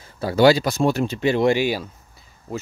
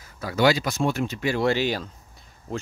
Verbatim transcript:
Так, давайте посмотрим теперь Лориен.